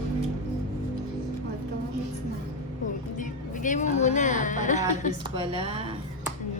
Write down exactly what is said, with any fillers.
Huwag ka magits na. Bigay mo muna. Ah, paragis pala.